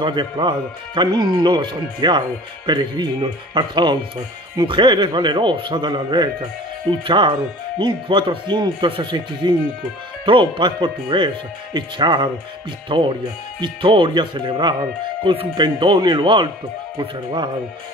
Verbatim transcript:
Va de Prada, camino a Santiago, peregrinos, alcanzan, mujeres valerosas de la Alberca, lucharon mil cuatrocientos sesenta y cinco, tropas portuguesas echaron, victoria, victoria celebraron, con su pendón en lo alto conservaron.